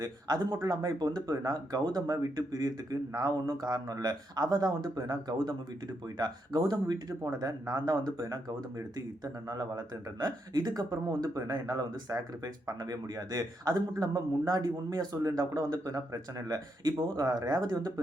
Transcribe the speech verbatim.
அது மட்டும் இல்லாம இப்ப வந்து பார்த்தீங்கன்னா கௌதம விட்டு பிரியறதுக்கு நான் ஒன்னும் காரணம் இல்ல. அவ தான் வந்து பார்த்தீங்கன்னா கௌதம விட்டுட்டு போயிட்டா. கௌதம் விட்டுட்டு போனதை நான் தான் வந்து பார்த்தீங்கன்னா கௌதம் எடுத்து இத்தனை நாளா வளர்த்துட்டு இருந்தேன். இதுக்கப்புறமும் வந்து பார்த்தீங்கன்னா என்னால வந்து சாக்ரிஃபைஸ் பண்ணவே முடியாது. அது மட்டும் இல்லாம முன்னாடி உண்மையா சொல்லிருந்தா கூட வந்து பார்த்தீங்கன்னா பிரச்சனை இல்லை. இப்போ ரேவதி வந்து